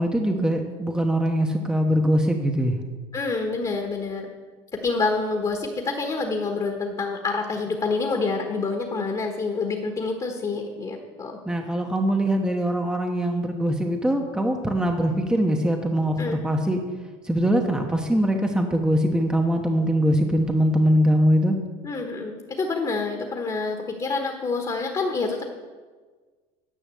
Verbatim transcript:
Itu juga bukan orang yang suka bergosip gitu ya? Mmm, bener bener. Ketimbang ngegosip kita kayaknya lebih ngobrolin tentang arah kehidupan ini mau diara dibawanya ke mana sih, lebih penting itu sih, gitu. Nah, kalau kamu lihat dari orang-orang yang bergosip itu, kamu pernah berpikir nggak sih atau Mmm. mengobservasi, sebetulnya kenapa sih mereka sampai gosipin kamu atau mungkin gosipin teman-teman kamu itu? Mmm, mhm. Itu pernah itu pernah kepikiran aku, soalnya kan ya tetep